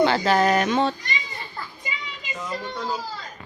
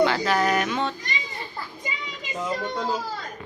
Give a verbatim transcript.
Madamot. Damot ano?